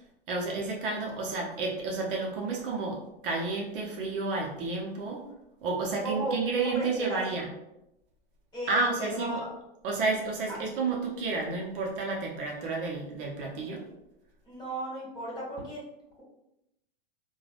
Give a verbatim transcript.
Eh, O sea, ese caldo, o sea, eh, o sea, ¿te lo comes como caliente, frío, al tiempo? O, o sea, ¿qué, qué Como, como ingredientes prefieras. llevaría? Ah, o sea, Este, sí, no, o sea, es, o sea, es, ah, es como tú quieras, no importa la temperatura del, del platillo. no, no importa porque